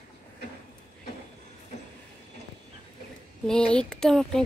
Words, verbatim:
मैं एकदम अपने